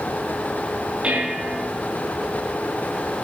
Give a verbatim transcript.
(no speech)